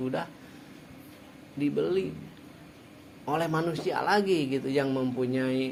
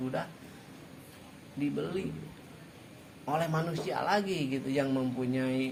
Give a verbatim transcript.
sudah dibeli oleh manusia lagi gitu yang mempunyai